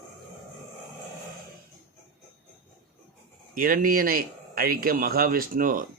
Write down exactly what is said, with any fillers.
இரணியனை அழிக்க மகாவிஷ்ணு